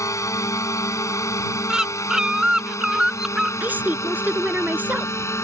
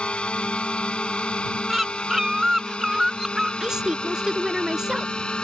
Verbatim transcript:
I sneak most of the winter myself.